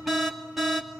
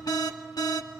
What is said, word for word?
(no speech)